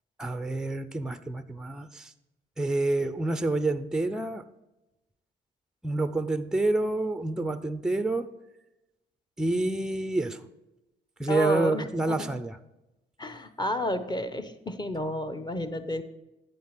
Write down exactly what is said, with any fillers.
A ver, ¿qué más, qué más, qué más? Eh, una cebolla entera, un loconte entero, un tomate entero y eso, que sería la, Oh, la lasaña. ah, ok. No, imagínate.